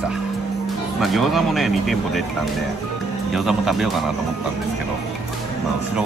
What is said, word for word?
まあ餃子もねに店舗出てたんで餃子も食べようかなと思ったんですけど、まあ後ろ